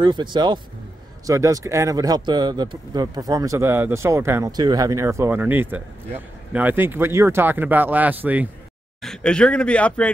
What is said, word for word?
roof itself. So it does, and it would help the, the, the performance of the, the solar panel too, having airflow underneath it. Yep. Now I think what you were talking about lastly is you're going to be upgrading